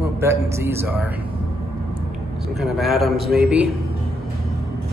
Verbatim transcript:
What betons these are. Some kind of atoms, maybe.